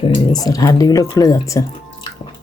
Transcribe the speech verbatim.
হাড্ডিগুলো খুলে যাচ্ছে।